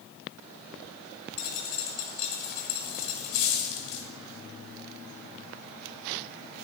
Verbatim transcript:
(no speech)